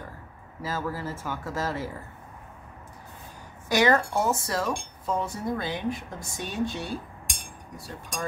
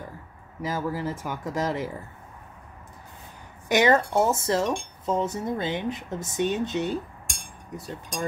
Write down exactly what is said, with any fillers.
Now we're going to talk about air. Air also falls in the range of C and G. These are part